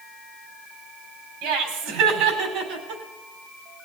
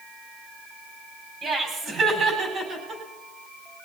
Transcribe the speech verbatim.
Yes!